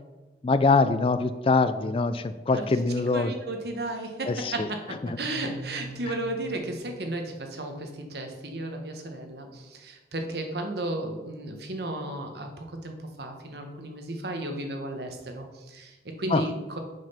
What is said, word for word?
Magari, no, più tardi, no, dice qualche minuto Aiuti dai. eh sì. Ti volevo dire che sai che noi ci facciamo questi gesti, io e la mia sorella, perché quando mhmm, fino a poco tempo fa, fino a alcuni mesi fa, io vivevo all'estero e Ah. quindi co